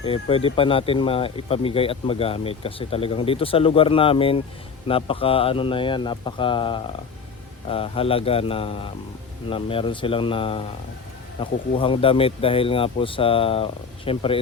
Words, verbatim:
eh, pwede pa natin maipamigay at magamit. Kasi talagang dito sa lugar namin, napaka ano na yan, napaka uh, halaga na, na meron silang na nakukuhang damit dahil nga po sa syempre